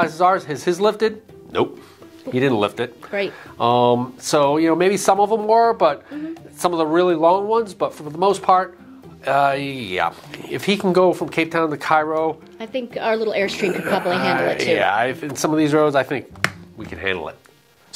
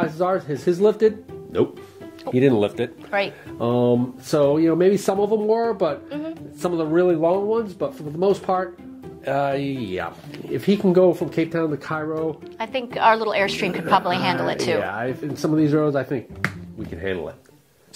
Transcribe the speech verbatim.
Is ours? Is his lifted? Nope. He didn't lift it. Right. Um, so, you know, maybe some of them were, but mm-hmm. some of the really long ones, but for the most part, uh, yeah. If he can go from Cape Town to Cairo... I think our little Airstream could probably uh, handle it, too. Yeah, if, in some of these roads, I think we can handle it.